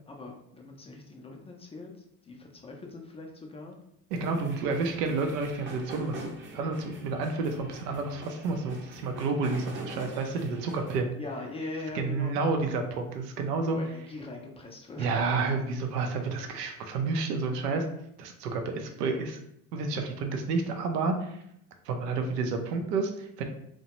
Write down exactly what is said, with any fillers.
Aber wenn man es den richtigen Leuten erzählt, die verzweifelt sind vielleicht sogar. Ja genau, du, du erwischst gerne Leute in der richtigen Situation. Was also mir einfällt, ist mal ein bisschen anderes Fasten, was so das Thema Globulis und so Scheiß, weißt du, diese Zuckerpillen. Ja, yeah, das ist genau, genau dieser Punkt. Das ist genauso. Energie reingepresst wird. Ja, irgendwie sowas, da wird das vermischt, so ein Scheiß. Das Zuckerpill ist, ist wissenschaftlich bringt das nichts, aber weil man halt auch wieder dieser Punkt ist, wenn